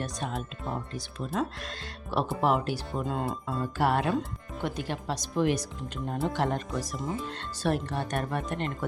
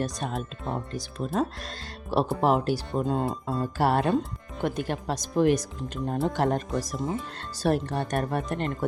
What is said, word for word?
Salt పావు tea spoon, ఒక పావు టీ స్పూను కారం, కొద్దిగా పసుపు వేసుకుంటున్నాను కలర్ కోసము. సో ఇంకా ఆ తర్వాత నేను